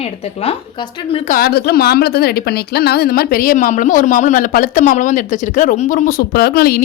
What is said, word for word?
எடுத்துக்கலாம். Custard milk ஆடுறதுக்குள்ள மாம்பழத்தை வந்து ரெடி பண்ணிக்கலாம். நான் வந்து இந்த மாதிரி பெரிய மாம்பழமும் ஒரு மாம்பழம் நல்ல பழுத்த மாம்பழம் வந்து எடுத்து வச்சிருக்கேன். ரொம்ப ரொம்ப சூப்பராக இருக்கும். நல்ல